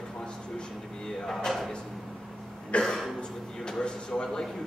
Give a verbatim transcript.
the Constitution to be, uh, I guess, in, in accordance with the university. So I'd like you